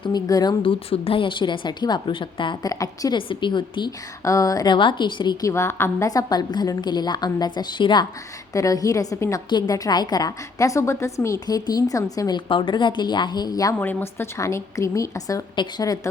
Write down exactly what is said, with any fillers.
तुम्ही गरम दूधसुद्धा या शिऱ्यासाठी वापरू शकता। तर आजची रेसिपी होती रवा केशरी किंवा आंब्याचा पल्प घालून केलेला आंब्याचा शिरा। तर ही रेसिपी नक्की एकदा ट्राय करा। त्यासोबतच मी इथे तीन चमचे मिल्क पावडर घातलेली आहे, यामुळे मस्त छान एक क्रीमी असं टेक्स्चर येतं।